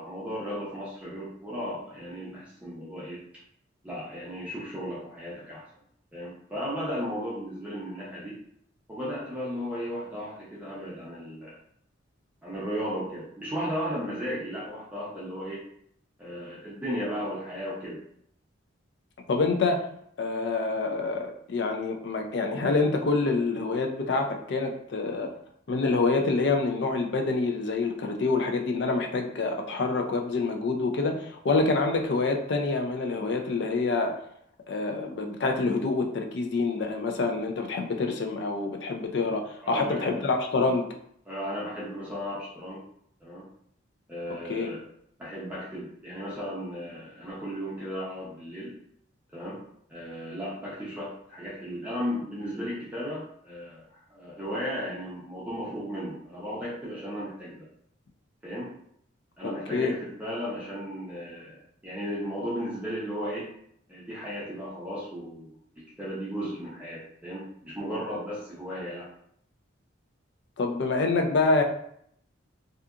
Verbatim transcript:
موضوع الرياضة في مصر غير الكورة، يعني بحس ان الموضوع ايه، لا يعني شوف شغلك وحياتك احسن. فاهم؟ فبدأ الموضوع بالنسبة لي من الناحية دي، وبدأت بقى اللي هو ايه، واحدة واحدة كده ابعد عن ال... عن الرياضة وكده. مش واحدة واحدة بمزاجي، لا واحدة واحدة اللي هو ايه، آه الدنيا بقى والحياة وكده. طب انت آه يعني ما- يعني هل انت كل الهوايات بتاعتك كانت آه من الهوايات اللي هي من النوع البدني زي الكاراتيه والحاجات دي، ان انا محتاج اتحرك وابذل مجهود وكده، ولا كان عندك هوايات تانية من الهوايات اللي هي آه بتاعت الهدوء والتركيز دي، إن مثلا ان انت بتحب ترسم او بتحب تقرا او حتى هقول لك بتحب انا، تلعب شطرنج؟ آه انا بحب مثلا العب شطرنج. تمام. اوكي. آه بحب اكتب، يعني مثلا آه انا كل يوم كده اقعد بالليل. تمام. آه لا بكتب شويه حاجات حلوين. انا م- بالنسبه لي الكتابه آه هوايه، يعني موضوع مفروغ منه. انا بقعد اكتب عشان انا محتاج ده. فاهم؟ انا محتاج اوكي. اكتب فعلا عشان آه يعني الموضوع بالنسبه لي اللي هو ايه، آه، دي حياتي بقى خلاص، والكتابه دي جزء من حياتي. فاهم؟ مش مجرد بس هوايه، لا. طب بما انك بقى